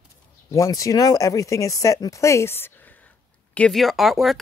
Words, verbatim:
Once you know everything is set in place, give your artwork